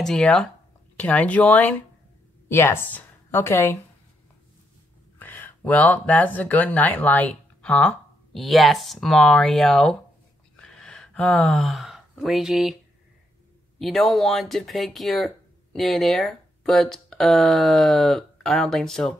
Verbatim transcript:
idea. Can I join? Yes. Okay. Well, that's a good night light, huh? Yes, Mario. Ah, Luigi, you don't want to pick your near there, but uh, I don't think so.